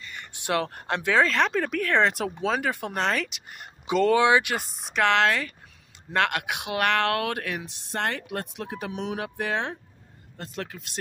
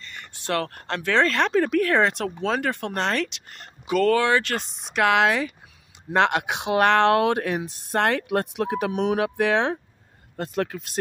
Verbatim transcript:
So I'm very happy to be here. It's a wonderful night, gorgeous sky, not a cloud in sight. Let's look at the moon up there. Let's look and see.